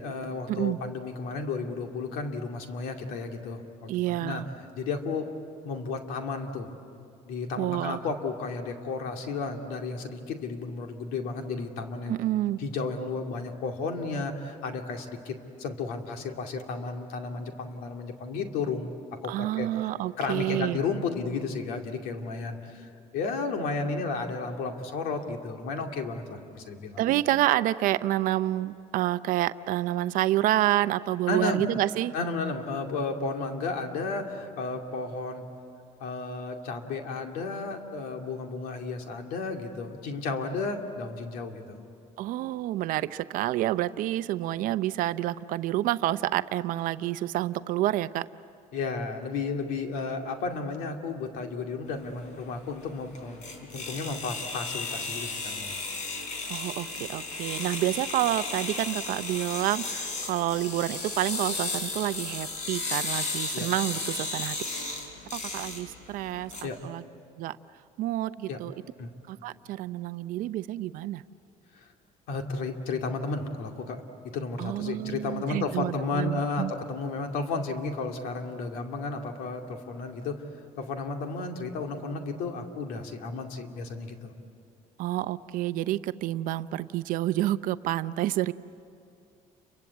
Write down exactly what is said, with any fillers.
Eee, waktu Mhm. pandemi kemarin dua ribu dua puluh kan di rumah semua ya kita ya gitu, waktu pan nah, Iya. jadi aku membuat taman tuh. Di taman belakang Wah. aku, aku kayak dekorasilah dari yang sedikit jadi bener-bener gede banget, jadi taman yang Mhm. hijau yang luas banyak pohonnya, ada kayak sedikit sentuhan pasir-pasir taman tanaman Jepang tanaman Jepang gitu, rum aku pakai Ah, keramik yang ganti oke. rumput gitu-gitu sih, Kak. Jadi kayak lumayan, ya lumayan inilah ada lampu-lampu sorot gitu, lumayan oke bangetlah bisa dibilang. Tapi Kakak ada kayak nanam, eee, kayak tanaman sayuran atau buah-buahan Nanam gitu nggak sih? nanam nanam, eee, pe pohon mangga ada, eee, pohon, eee, cabe ada, eee, bunga-bunga hias ada gitu, cincau ada, daun cincau gitu. Oh, menarik sekali ya, berarti semuanya bisa dilakukan di rumah kalau saat emang lagi susah untuk keluar ya, Kak? Iya, lebih lebih, eee, apa namanya, aku betah juga di rumah dan memang rumah aku untuk mem mem untungnya memfasilitasi itu sih, Kak, memang. Oh, oke oke. Nah, biasanya kalau tadi kan Kakak bilang kalau liburan itu paling kalau suasana itu lagi happy kan, lagi Iya. senang gitu suasana hati. Kalau Kakak lagi stres Iya, atau lagi heeh. nggak mood Iya, gitu, itu mhm. Kakak cara nenangin diri biasanya gimana? Eee, teri cerita sama temen kalau aku, Kak, itu nomor satu sih. Cerita sama Oh, temen, cerita telepon sama teman temen. heeh, atau ketemu memang telepon sih, mungkin kalau sekarang udah gampang kan apa-apa teleponan gitu, telepon sama temen, cerita unek-unek gitu, aku udah sih aman sih biasanya gitu. Oh, oke. Jadi ketimbang pergi jauh-jauh ke pantai sering